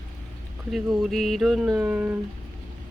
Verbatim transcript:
그리고 우리 이로는